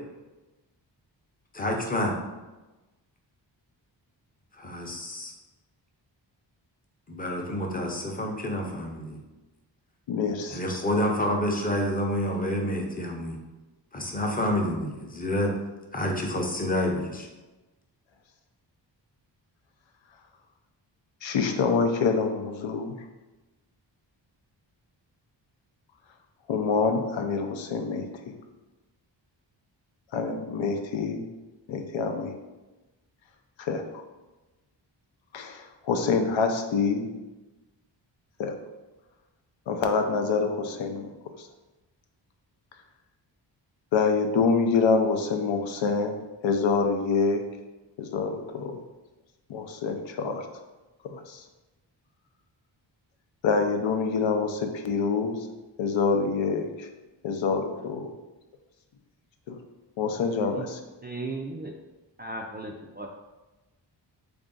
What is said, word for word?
تکمن. پس براتون متاسفم که نفهمیدی. مرسی. یعنی خودم فقط بهش رای دادم و این آقای مهدی همونی. پس نفهمیدیم دیگه. زیر هر کی خواستی رای بکشی. شش تا مایک اعلام حضور. همام امیرحسین مهدی. امیر مهدی مهدی عمویی. خیلی حسین هستی؟ خیلی من فقط نظر حسین میپرسم. رأی دو میگیرم واسه محسن هزار و یک هزار و دو. محسن چهار تا بس. رأی دو میگیرم واسه پیروز هزار و یک هزار و دو. محسن جان بسی. این عقل تو